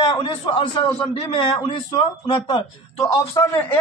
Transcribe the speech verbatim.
उन्नीस सौ अड़सठ, ऑप्शन डी में है उन्नीस सौ उनहत्तर। तो ऑप्शन